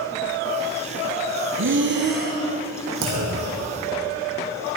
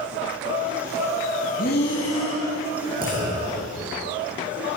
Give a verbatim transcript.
(no speech)